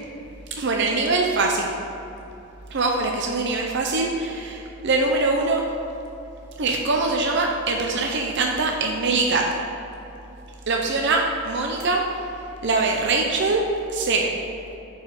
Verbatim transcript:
Bueno, el nivel fácil. Vamos con las que son de nivel fácil. La número uno es cómo se llama el personaje que canta en Nelly Cat. La opción A, Mónica. La B, Rachel. C,